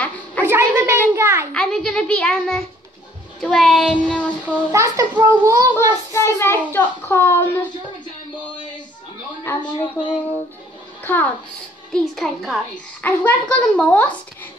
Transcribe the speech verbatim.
I'm the main guy. And we're gonna be Emma doing what's it called? That's the Pro War Direct dot com. And what are they called? Cards. These kind of cards. And whoever got the most,